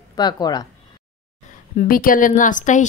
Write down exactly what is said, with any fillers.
পাকোড়া। বিকেলের নাস্তা